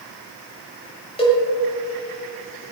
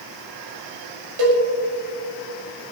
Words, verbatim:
(no speech)